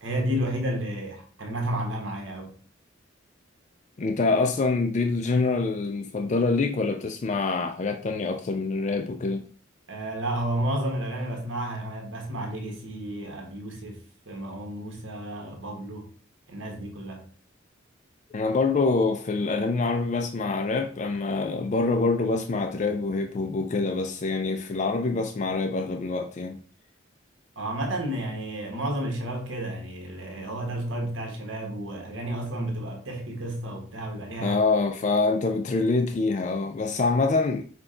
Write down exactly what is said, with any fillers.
هي دي الوحيدة اللي كلماتها معلقة معايا أوي. انت اصلا دي الجنرال المفضلة ليك ولا بتسمع حاجات تانية اكتر من الراب وكده؟ آه لا، هو معظم الأغاني اللي بسمعها يعني بسمع ليجاسي، أبي يوسف، مروان موسى، بابلو، الناس دي كلها. انا برضو في الاغاني العربي بسمع راب، اما بره برضو بسمع تراب وهيب هوب وكده، بس يعني في العربي بسمع راب اغلب الوقت يعني. عامة يعني معظم الشباب كده، يعني اللي هو ده التايب بتاع الشباب، وأغاني أصلا بتبقى بتحكي قصة وبتاع، بيبقى ليها. اه، فانت بتريليت ليها، اه بس عامة